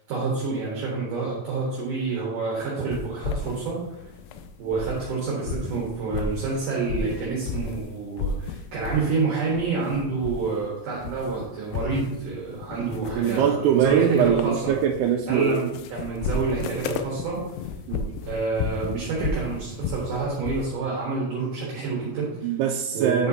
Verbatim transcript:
طه دسوقي، انا شايف ان طه طه دسوقي هو خد في خد فرصه، وخد فرصه بالذات في في مسلسل كان اسمه، كان عامل فيه محامي عنده بتاع دوت مريض، عنده حاجه بالطو باين ولا مش فاكر كان اسمه، كان من ذوي الاحتياجات الخاصه. آه مش فاكر كان المسلسل بصراحه اسمه ايه، بس هو عمل الدور بشكل حلو جدا. بس